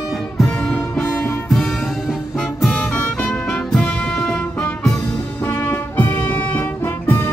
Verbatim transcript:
(no speech)